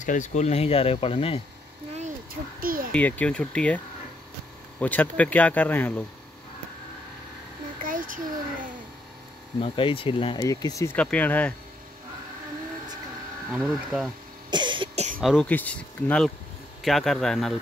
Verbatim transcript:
कल स्कूल नहीं जा रहे हो पढ़ने? नहीं, छुट्टी है। क्यों छुट्टी है? वो छत पे क्या कर रहे हैं लोग? मकई छील रहे हैं। मकई छील रहे हैं। ये किस चीज़ का पेड़ है? अमरूद का। अमरूद का। और वो किस नल क्या कर रहा है? नल